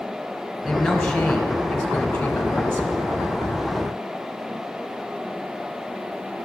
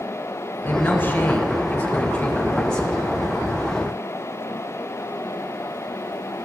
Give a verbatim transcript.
And no shame, exclaimed Treehouse.